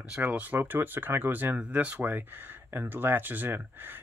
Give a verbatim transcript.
It's got a little slope to it, so it kind of goes in this way and latches in.